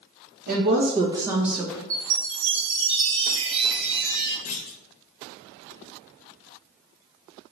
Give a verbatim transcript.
It was with some surprise.